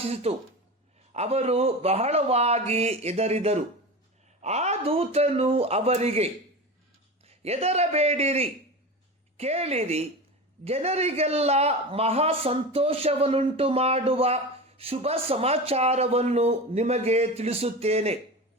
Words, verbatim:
ಆದೇಶಿಸಿತು. ಅವರು ಬಹಳವಾಗಿ ಹೆದರಿದರು. ಆ ದೂತನು ಅವರಿಗೆ, ಹೆದರಬೇಡಿರಿ, ಕೇಳಿರಿ, ಜನರಿಗೆಲ್ಲ ಮಹಾ ಸಂತೋಷವನ್ನುಂಟು ಮಾಡುವ ಶುಭ ಸಮಾಚಾರವನ್ನು ನಿಮಗೆ ತಿಳಿಸುತ್ತೇನೆ.